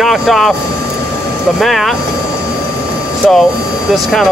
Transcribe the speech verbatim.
knocked off the mat, so this kind of